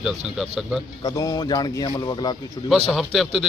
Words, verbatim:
ਜਲਸਨ ਕਰ ਸਕਦਾ। ਕਦੋਂ ਜਾਣਗੀਆਂ ਮਤਲਬ ਅਗਲਾ ਕੋਈ ਸ਼ਡਿਊਲ? ਬਸ ਹਫਤੇ ਹਫਤੇ